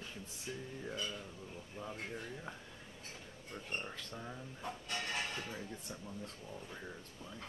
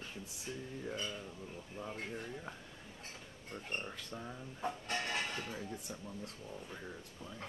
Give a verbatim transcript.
You can see uh, a little lobby area with our sign. We're going to get something on this wall over here. It's blank.